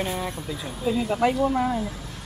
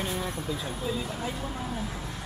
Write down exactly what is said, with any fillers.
na convention ko. Kasi tatay mo na.